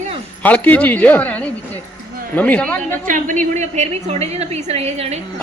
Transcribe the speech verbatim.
ਹਲਕੀ ਚੀਜ਼ ਮੰਮੀ ਚਾਂਪਨੀ ਹੁਣੀ ਫਿਰ ਵੀ ਥੋੜੇ ਜਿਹੇ ਪੀਸ ਰਹੇ ਜਾਣੇ